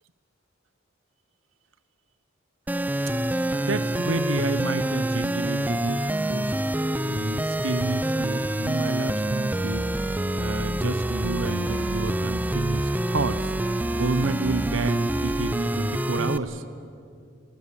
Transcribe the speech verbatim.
That's when A I might generate skills while absolutely uh, just rewrite your unfinished thoughts. Government will ban it in twenty-four hours.